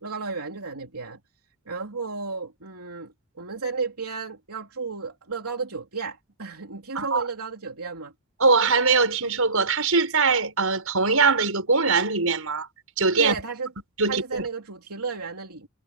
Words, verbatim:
乐高乐园就在那边。然后，嗯，我们在那边要住乐高的酒店，你听说过乐高的酒店吗？哦，我还没有听说过，它是在呃同样的一个公园里面吗？酒店对，它是主题。它是在那个主题乐园的里